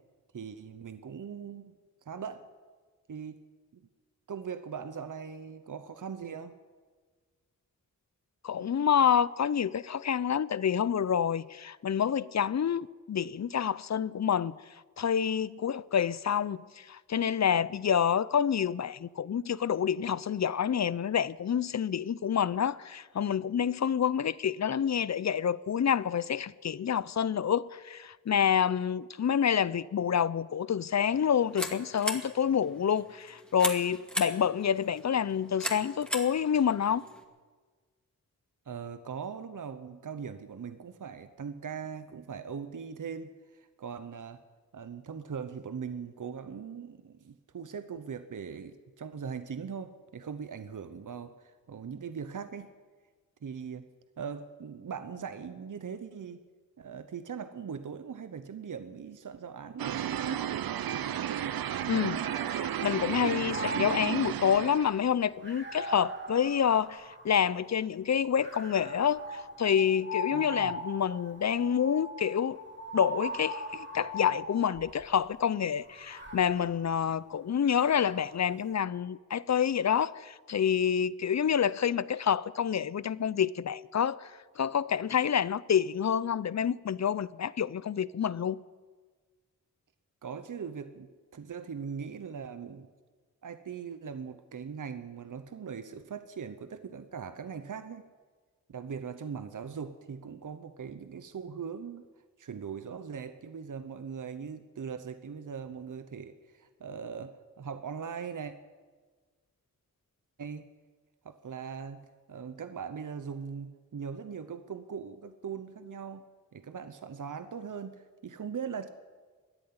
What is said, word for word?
thì mình cũng khá bận. Thì công việc của bạn dạo này có khó khăn gì không? Cũng, ơ, có nhiều cái khó khăn lắm, tại vì hôm vừa rồi mình mới vừa chấm điểm cho học sinh của mình thi cuối học kỳ xong, cho nên là bây giờ á có nhiều bạn cũng chưa có đủ điểm để học sinh giỏi nè, mà mấy bạn cũng xin điểm của mình á, mà mình cũng đang phân vân mấy cái chuyện đó lắm nha, để vậy rồi cuối năm còn phải xét hạnh kiểm cho học sinh nữa. Mà, ừm, mấy hôm nay làm việc bù đầu bù cổ từ sáng luôn, từ sáng sớm tới tối muộn luôn. Rồi bạn bận vậy thì bạn có làm từ sáng tới tối giống như mình hông? Ờ, có lúc nào cao điểm thì bọn mình cũng phải tăng ca, cũng phải o ti thêm. Còn ờ, ờ, thông thường thì bọn mình cố gắng thu xếp công việc để trong giờ hành chính thôi, để không bị ảnh hưởng vào, vào những cái việc khác ấy. Thì ờ, bạn dạy như thế thì ờ, thì chắc là cũng buổi tối cũng hay phải chấm điểm, nghĩ soạn giáo án đúng không? Ừm, mình cũng hay soạn giáo án buổi tối lắm, mà mấy hôm nay cũng kết hợp với, ơ, làm ở trên những cái web công nghệ á, thì, kiểu, giống như là, mình đang muốn, kiểu, đổi cái cái cách dạy của mình để kết hợp với công nghệ. Mà mình, ờ, cũng nhớ ra là bạn làm trong ngành i tê vậy đó, thì, kiểu, giống như là, khi mà kết hợp với công nghệ vô trong công việc thì bạn có có có cảm thấy là nó tiện hơn hông? Để mai mốt mình vô mình cũng áp dụng cho công việc của mình luôn. Có chứ, việc thực ra thì mình nghĩ là i tê là một cái ngành mà nó thúc đẩy sự phát triển của tất cả cả các ngành khác ấy. Đặc biệt là trong mảng giáo dục thì cũng có một cái những cái xu hướng chuyển đổi rõ rệt, như bây giờ mọi người, như từ đợt dịch đến bây giờ mọi người có thể ờ, học online này, hoặc là ờ, các bạn bây giờ dùng nhiều rất nhiều các công cụ, các tool khác nhau để các bạn soạn giáo án tốt hơn. Thì không biết là